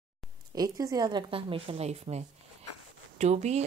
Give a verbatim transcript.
एक चीज़ याद रखना हमेशा लाइफ में, जो भी